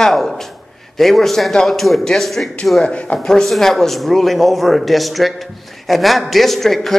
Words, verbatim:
out. They were sent out to a district, to a, a person that was ruling over a district. And that district could